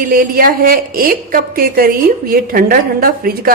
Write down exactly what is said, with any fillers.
ले लिया है एक कप के करीब, ये ठंडा ठंडा फ्रिज का